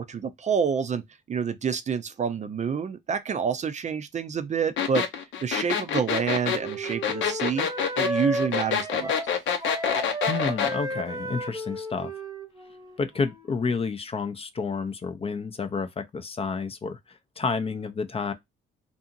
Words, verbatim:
to the poles and, you know, the distance from the moon, that can also change things a bit, but the shape of the land and the shape of the sea, that usually matters the most. Hmm, okay, interesting stuff. But could really strong storms or winds ever affect the size or timing of the tide?